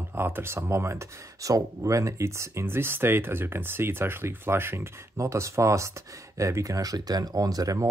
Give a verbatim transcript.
after some moment. So when it's in this state, as you can see, it's actually flashing not as fast. Uh, we can actually turn on the remote